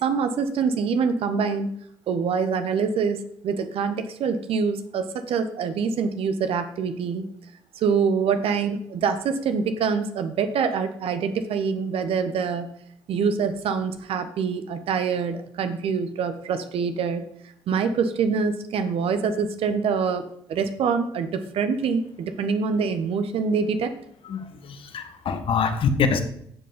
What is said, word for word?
Some assistants even combine a voice analysis with the contextual cues, uh, such as a recent user activity. So, over time, the assistant becomes a better at identifying whether the user sounds happy, or tired, confused, or frustrated. My question is, can voice assistant uh, respond uh, differently depending on the emotion they detect? Uh, yes,